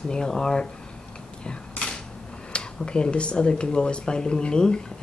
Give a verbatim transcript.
nail art. Yeah. Okay, and this other duo is by Lumini.